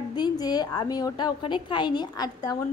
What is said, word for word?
দিন যে আমি ওটা ওখানে খাইনি আর তেমন